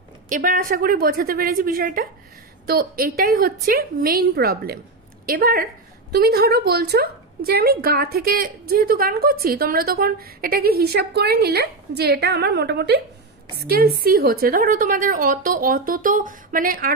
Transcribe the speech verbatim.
এবার আশা করি বোঝাতে পেরেছি বিষয়টা। তো এটাই হচ্ছে মেইন প্রবলেম। এবার তুমি ধরো বলছো যে আমি গা থেকে যেহেতু গান করছি, তোমরা তখন এটাকে হিসাব করে নিলে যে এটা আমার মোটামুটি স্কেল সি হচ্ছে। ধরো তোমাদের অত অত তো মানে